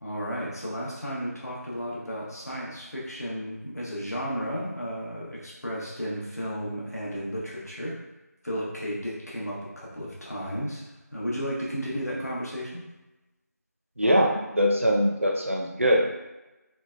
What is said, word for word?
All right. So last time we talked a lot about science fiction as a genre, uh, expressed in film and in literature. Philip K. Dick came up a couple of times. Uh, would you like to continue that conversation? Yeah, that sounds that sounds good.